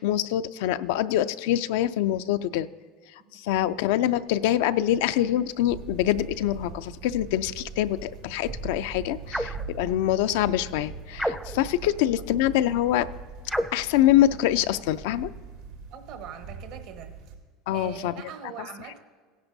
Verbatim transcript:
مواصلات، فانا بقضي وقت طويل شويه في المواصلات وكده. ف وكمان لما بترجعي بقى بالليل اخر اليوم بتكوني بجد بقيتي مرهقه، ففكره انك تمسكي كتاب وتلحقي تقراي حاجه بيبقى الموضوع صعب شويه. ففكره الاستماع ده اللي هو احسن مما تقرايش اصلا، فاهمه؟ اه طبعا ده كده كده. اه ف آه لا هو بحس عامة